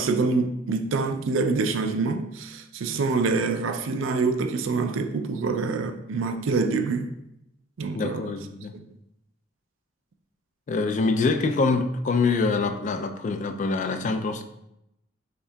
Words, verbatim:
seconde mi-temps qu'il y a eu des changements. Ce sont les Rafinha et autres qui sont rentrés pour pouvoir euh, marquer les deux buts. Donc, D'accord. je- Euh, je me disais que comme, comme euh, la, la, la, pre- la, la- la Champions